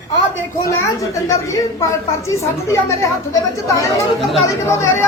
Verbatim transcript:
ਆ ਦੇਖੋ ਨਾ ਜਤਿੰਦਰ ਜੀ ਪਰਚੀ ਸੱਟਦੀ ਆ ਮੇਰੇ ਹੱਥ ਦੇ ਵਿੱਚ ਤਾਂ ਉਹਨਾਂ ਨੂੰ ਤਰਤਾਲੀ ਕਿਲੋ ਦੇ ਰਿਹਾ।